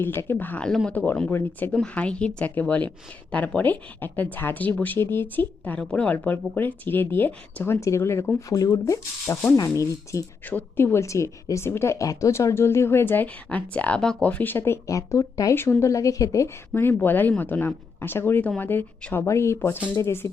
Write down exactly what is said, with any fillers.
তেলটাকে ভালো মতো গরম করে নিচ্ছি, একদম হাই হিট যাকে বলে। তারপরে একটা ঝাঁঝরি বসিয়ে দিয়েছি, তার উপরে অল্প অল্প করে চিড়ে দিয়ে যখন চিড়েগুলো এরকম ফুলে উঠবে তখন নামিয়ে দিচ্ছি। সত্যি বলছি রেসিপিটা এত চটজলদি হয়ে যায় আর চা বা কফির সাথে এতটাই সুন্দর লাগে খেতে, মানে বলারই মতো না। আশা করি তোমাদের সবারই এই পছন্দের রেসিপি